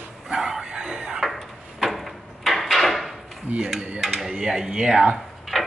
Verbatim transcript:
Oh, yeah, yeah, yeah. Yeah, yeah, yeah, yeah, yeah.